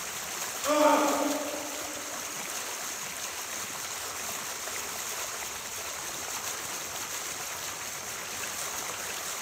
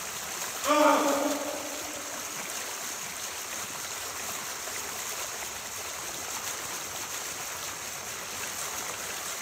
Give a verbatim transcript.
(no speech)